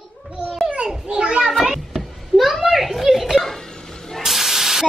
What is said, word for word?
No more. You,